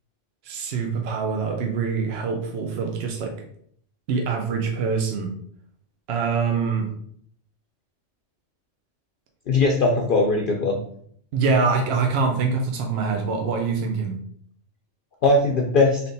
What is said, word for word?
superpower that would be really helpful for just like the average person. Um, If you get stuck, I've got a really good one. yeah, I, I can't think off the top of my head. What what are you thinking? I think the best